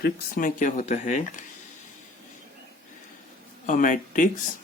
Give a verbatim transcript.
matrix में क्या होता है, अ मैट्रिक्स